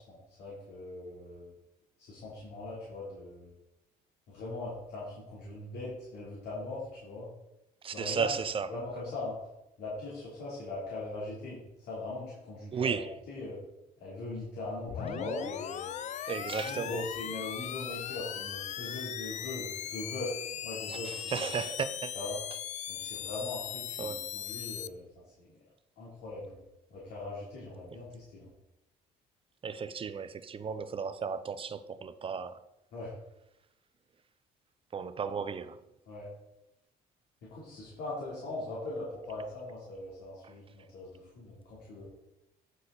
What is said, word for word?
C'est vrai que euh, ce sentiment-là, tu vois, de vraiment, t'as l'impression qu'on joue une bête, elle veut ta mort, tu vois. C'est Bah, il y en ça, c'est a ça. vraiment comme ça, hein. La pire sur ça, c'est la cave à G T. Ça, vraiment, tu conjugues la Oui, vérité, euh, elle veut littéralement ta mort. Et en plus, bon, exactement. c'est une Widowmaker, c'est une faiseuse de vœux, de veuf, ouais, de veuf plutôt. Ça va. Donc c'est vraiment un truc euh, Ouais. conduit, euh, enfin, c'est incroyable. La cave à G T, j'aimerais bien tester, moi. Effectivement, effectivement, mais il faudra faire attention pour ne pas, Ouais, pour ne pas mourir. ouais. Écoute, c'est super intéressant. On se rappelle là pour parler de ça. Moi, ça- c'est un sujet qui m'intéresse de fou. Donc quand tu veux.